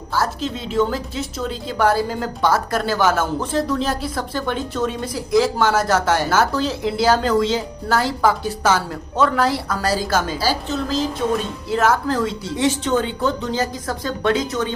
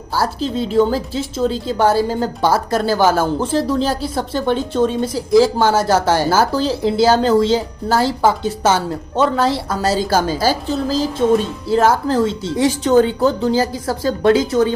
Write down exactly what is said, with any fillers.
आज की वीडियो में जिस चोरी के बारे में मैं बात करने वाला हूँ उसे दुनिया की सबसे बड़ी चोरी में से एक माना जाता है। ना तो ये इंडिया में हुई है, ना ही पाकिस्तान में और ना ही अमेरिका में। एक्चुअल में ये चोरी इराक में हुई थी। इस चोरी को दुनिया की सबसे बड़ी चोरी